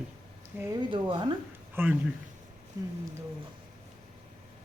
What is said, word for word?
ਇਹ ਵੀ ਦੋ ਆ ਨਾ ਹਾਂਜੀ ਹੂੰ ਦੋ